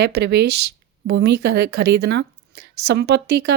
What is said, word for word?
प्रवेश, भूमि खरीदना, संपत्ति का